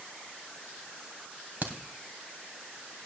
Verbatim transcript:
(no speech)